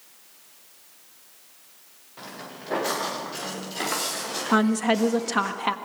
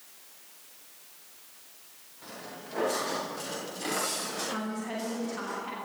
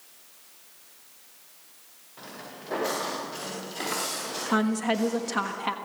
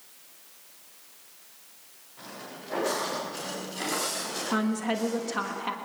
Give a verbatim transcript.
On his head was a top hat.